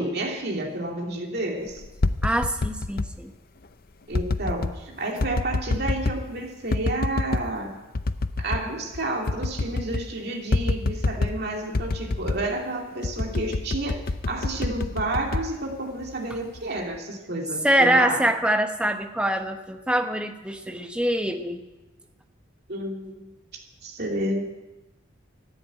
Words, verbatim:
Minha filha, pelo amor de Deus. Ah, sim, sim, sim. Então, aí foi a partir daí que eu comecei a, a buscar outros filmes do Estúdio Ghibli, saber mais. Então, tipo, eu era aquela pessoa que eu tinha assistido vários e eu não sabia o que eram essas coisas. Será se a Clara sabe qual é o meu filme favorito do Estúdio Ghibli? Hum, sei.